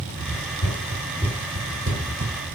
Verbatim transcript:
(no speech)